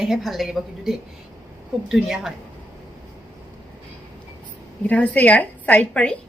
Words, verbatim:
হে ভাল লাগিব কিন্তু দেই খুব ধুনীয়া হয় এটা হৈছে ইয়াৰ সাইড পাৰি